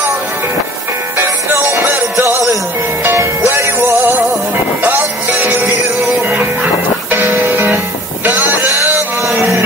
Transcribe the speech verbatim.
There's no better, darling, where you are. I'll think of you night and